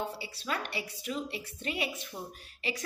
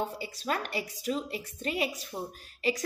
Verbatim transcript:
of x one, x two, x three, x four. X